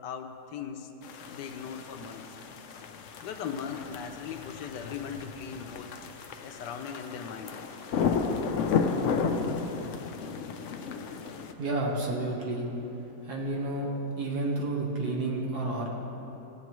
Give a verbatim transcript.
out things they ignored for months. Because the month naturally pushes everyone to clean both their surrounding and their mind. Yeah, absolutely. And you know, even through cleaning or